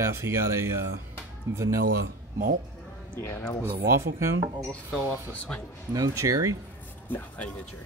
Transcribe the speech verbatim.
He got a uh, vanilla malt. Yeah, and with a waffle cone. Almost fell off the swing. No cherry? No, I didn't get cherry.